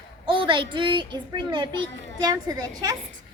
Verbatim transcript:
All they do is bring their beak down to their chest